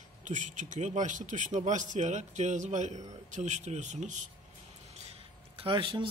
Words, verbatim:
tuşu çıkıyor. Başla tuşuna baslayarak cihazı çalıştırıyorsunuz. Karşınızda